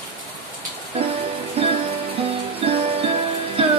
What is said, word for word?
(no speech)